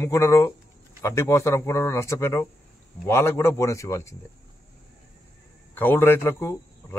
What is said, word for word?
అమ్ముకున్నారో అడ్డి పోస్తారు అమ్ముకున్నారో నష్టపోయారో వాళ్ళకు కూడా బోనస్ ఇవ్వాల్సిందే. కౌలు రైతులకు